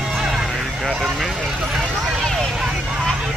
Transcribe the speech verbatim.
Got the man.